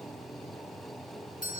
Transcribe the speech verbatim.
(no speech)